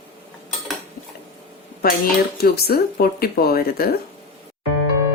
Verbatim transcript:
Paneer cubes പൊട്ടിപ്പോവരുത്.